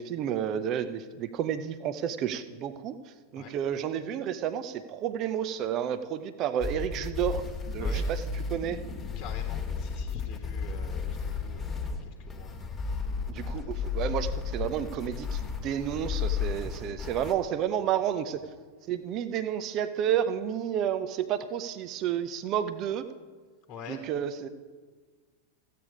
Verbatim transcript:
films, euh, des, des comédies françaises que j'aime beaucoup. Donc ouais. euh, j'en ai vu une récemment, c'est Problemos, hein, produit par euh, Éric Judor. Euh, ouais. Je sais pas si tu connais. Carrément, si, si, je l'ai vu euh, du coup, ouais, moi je trouve que c'est vraiment une comédie qui dénonce, c'est, c'est, c'est, vraiment, c'est vraiment marrant. Donc c'est, c'est mi-dénonciateur, mi... Euh, on sait pas trop s'il se, il se moque d'eux. Ouais. Donc euh, c'est...